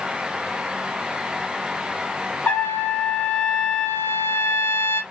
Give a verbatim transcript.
(no speech)